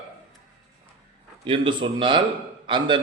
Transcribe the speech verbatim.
என்று சொன்னால் அந்த